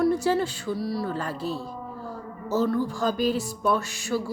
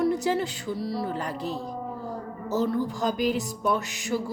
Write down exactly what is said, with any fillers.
যেন শূন্য লাগে অনুভবের স্পর্শ